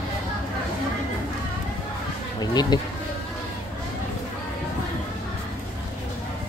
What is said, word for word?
อีกนิดนึง